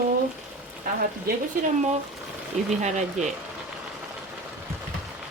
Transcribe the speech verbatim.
aha tugiye gushyiramo ibiharage.